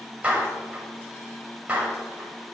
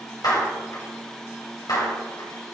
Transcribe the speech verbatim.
(no speech)